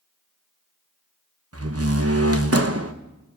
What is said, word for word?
(no speech)